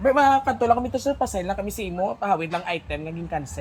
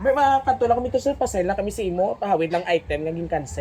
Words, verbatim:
Mga kanto lang kami to sir, pasay lang kami sa imo, pahawid lang item, naging cancel.